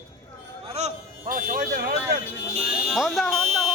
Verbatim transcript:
সবাই দেন, হন দা হন দা।